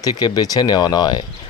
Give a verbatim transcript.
থেকে বেছে নেওয়া নয়।